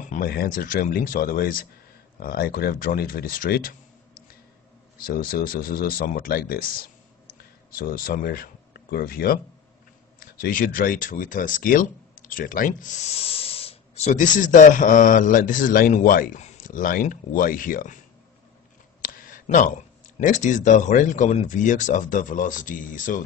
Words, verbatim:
my hands are trembling, so otherwise uh, I could have drawn it very straight. So, so, so, so, so somewhat like this. So somewhere curve here. So you should draw it with a scale, straight line. So this is the uh, line, this is line Y, line Y here. Now next is the horizontal component Vx of the velocity. So